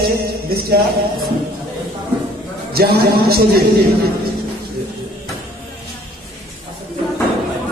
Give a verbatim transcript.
Mister Jahan Shodhi.